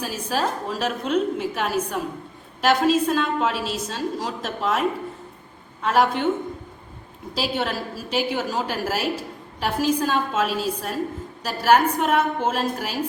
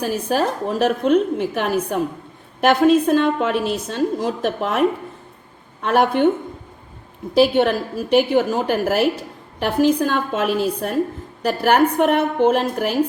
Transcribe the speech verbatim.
is a wonderful mechanism. Definition of pollination. Note the point. All of you take your take your note and write. Definition of pollination: the transfer of pollen grains